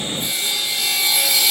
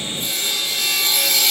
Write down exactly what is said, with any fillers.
you.